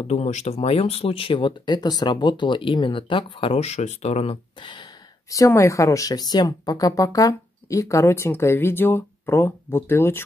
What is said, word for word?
Думаю, что в моем случае вот это сработало именно так, в хорошую сторону. Все, мои хорошие, всем пока-пока. И коротенькое видео про бутылочку.